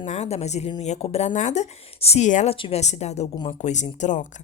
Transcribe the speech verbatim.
nada, mas ele não ia cobrar nada se ela tivesse dado alguma coisa em troca.